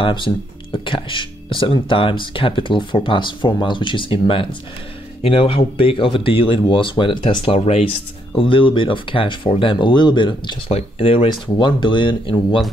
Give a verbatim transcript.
times in cash, seven times capital for past four months, which is immense. You know how big of a deal it was when Tesla raised a little bit of cash for them, a little bit, just like they raised one billion in one